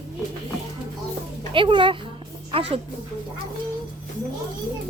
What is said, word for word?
এগুলো আসো